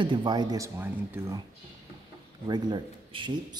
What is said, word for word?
Divide this one into regular shapes.